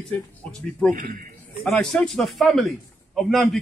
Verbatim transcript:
or to be broken. And I say to the family of Nnamdi